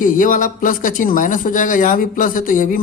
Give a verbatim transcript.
कि ये वाला प्लस का चिन्ह माइनस हो जाएगा, यहाँ भी प्लस है तो ये भी